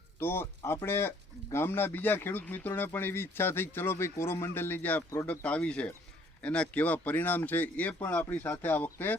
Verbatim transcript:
તો આપણે ગામના બીજા ખેડૂત મિત્રોને પણ એવી ઈચ્છા થઈ ચલો ભાઈ કોરોમંડલની જે આ પ્રોડક્ટ આવી છે એના કેવા પરિણામ છે એ પણ આપણી સાથે આ વખતે